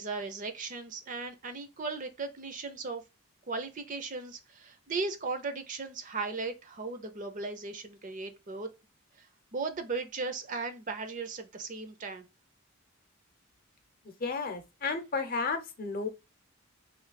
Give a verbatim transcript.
restrictions and unequal recognitions of qualifications. These contradictions highlight how the globalization create both both the bridges and barriers at the same time. Yes, and perhaps no